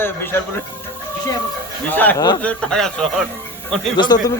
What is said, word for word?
বিশাল বিশাল টাকা শহর দোস্ত তুমি